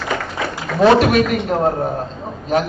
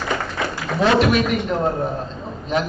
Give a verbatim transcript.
motivating our uh, you know, young